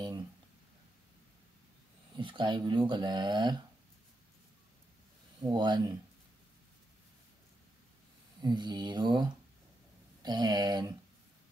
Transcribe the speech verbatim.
sky blue colour one zero ten